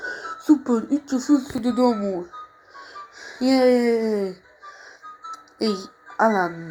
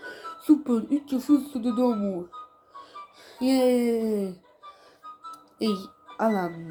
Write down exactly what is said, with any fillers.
Super, idźcie wszyscy do domu. Jej. Ej, Alan.